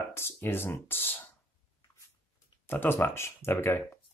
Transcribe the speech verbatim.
That isn't, that does match. There we go.